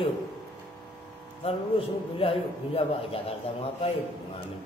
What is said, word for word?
Kan lu suruh pindah yuk, pindah Pak, Jakarta ngapain? Ngamen